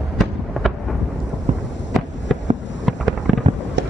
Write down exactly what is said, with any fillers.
(no speech)